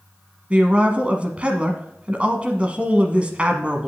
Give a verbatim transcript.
The arrival of the peddler had altered the whole of this admirable